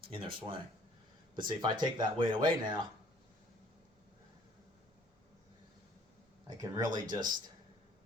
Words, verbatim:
in their swing. But see, if I take that weight away now, I can really just